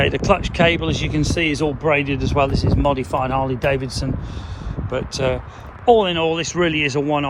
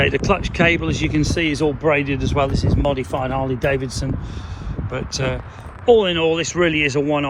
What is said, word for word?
The clutch cable, as you can see, is all braided as well. This is modified Harley Davidson, but uh, all in all, this really is a one-off.